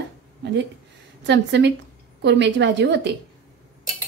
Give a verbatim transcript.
म्हणजे चमचमीत कुरम्याची भाजी होते.